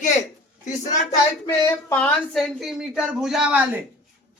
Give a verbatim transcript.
तीसरा टाइप में पांच सेंटीमीटर भुजा वाले